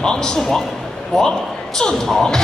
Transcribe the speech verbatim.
唐诗王王振堂。